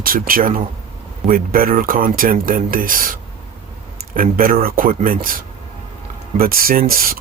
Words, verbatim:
YouTube channel with better content than this and better equipment. But since